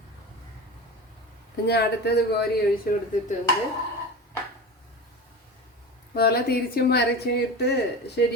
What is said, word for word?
ഞാൻ അടുത്തത് കോരി ഒഴിച്ചു കൊടുത്തിട്ടുണ്ട്. അതുപോലെ തിരിച്ചും മറിച്ചിട്ട് ശരി